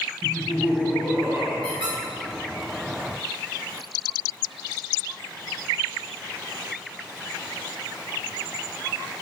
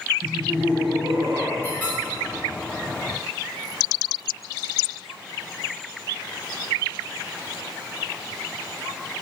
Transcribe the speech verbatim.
(no speech)